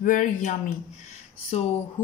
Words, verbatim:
very yummy. So who